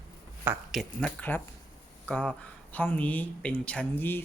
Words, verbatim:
ปากเกร็ดนะครับก็ห้องนี้เป็นชั้นยี่